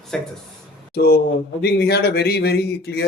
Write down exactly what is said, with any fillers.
success. So I think we had a very, very clear